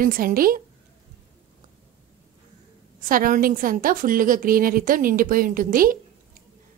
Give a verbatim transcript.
అండి సరౌండింగ్స్ అంతా ఫుల్గా గ్రీనరీతో నిండిపోయి ఉంటుంది.